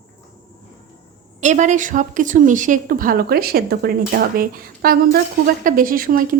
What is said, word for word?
এবারে সব কিছু মিশিয়ে একটু ভালো করে সেদ্ধ করে নিতে হবে। তাই বন্ধুরা খুব একটা বেশি সময় কিন্তু